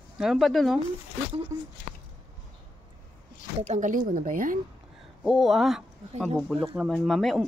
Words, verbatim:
Meron pa dun, oh. Tatanggalin ko na ba yan? Oo, ah. Okay, mabubulok naman. Mamaya, um,